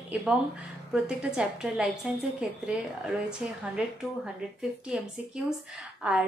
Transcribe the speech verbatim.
এবং প্রত্যেকটা chapter life সায়েন্সের ক্ষেত্রে রয়েছে hundred two hundred fifty MCQs আর